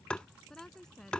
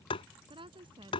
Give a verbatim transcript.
But as I said,